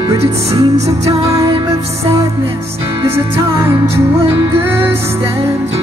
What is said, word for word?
But it seems a time of sadness is a time to understand.